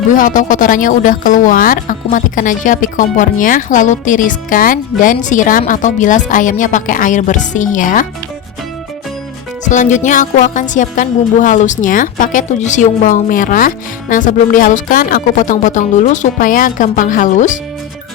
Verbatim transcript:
debu atau kotorannya udah keluar, aku matikan aja api kompornya, lalu tiriskan dan siram atau bilas ayamnya pakai air bersih ya. Selanjutnya aku akan siapkan bumbu halusnya, pakai tujuh siung bawang merah. Nah, sebelum dihaluskan aku potong-potong dulu supaya gampang halus.